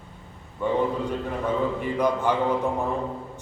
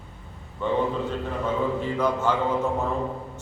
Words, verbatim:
భగవంతుడు చెప్పిన భగవద్గీత భాగవతం మనం